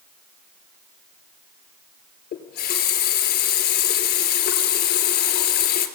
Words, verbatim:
(no speech)